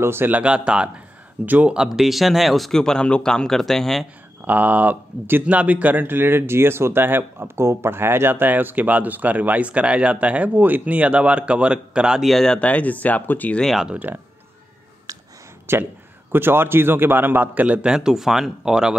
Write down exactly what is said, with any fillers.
से लगातार जो अपडेशन है उसके ऊपर हम लोग काम करते हैं। आ, जितना भी करंट रिलेटेड जीएस होता है आपको पढ़ाया जाता है, उसके बाद उसका रिवाइज कराया जाता है, वो इतनी ज़्यादा बार कवर करा दिया जाता है जिससे आपको चीज़ें याद हो जाए। चलिए कुछ और चीज़ों के बारे में बात कर लेते हैं। तूफान और